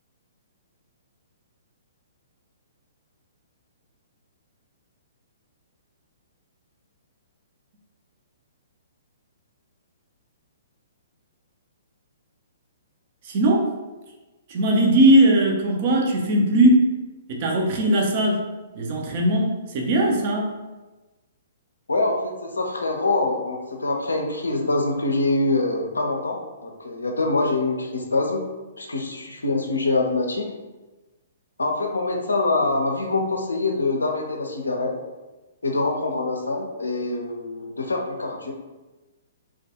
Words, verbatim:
Sinon, tu m'avais dit euh, qu'en quoi tu fais plus et t'as repris la salle, les entraînements. C'est bien ça. Ouais, en fait, c'est ça, frérot. Donc, c'était après une crise d'asthme que j'ai eue euh, il n'y a pas longtemps. Donc, euh, il y a deux mois, j'ai eu une crise d'asthme, puisque je suis un sujet asthmatique. En fait, mon médecin m'a m'a vivement conseillé de d'arrêter la cigarette et de reprendre la salle et euh, de faire du cardio.